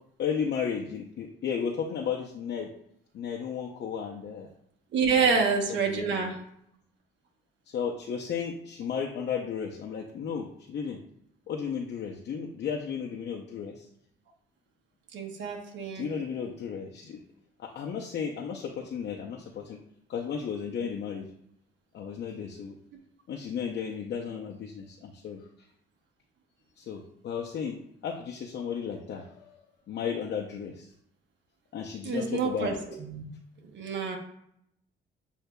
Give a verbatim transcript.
early marriage. You, you, yeah, we were talking about this Ned, Ned Nwoko, and uh, Yes, what's the name? Regina. So she was saying she married under duress. I'm like, no, she didn't. What do you mean duress? Do you, do you actually know the meaning of duress? Do you know the Exactly. meaning of duress? She, I, I'm not saying I'm not supporting Ned. I'm not supporting because when she was enjoying the marriage, I was not there. So when she's not enjoying it, that's none of my business. I'm sorry. So, but I was saying, how could you say somebody like that married under duress and she did not It's talk not about it? person. Nah.